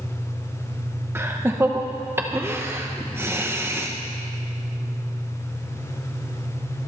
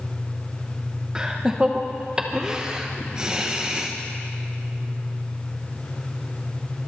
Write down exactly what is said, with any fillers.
(no speech)